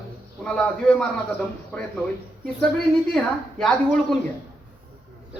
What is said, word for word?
कुणाला जीवे मारण्याचा दम प्रयत्न होईल. ही सगळी नीती आहे ना, ही आधी ओळखून घ्या.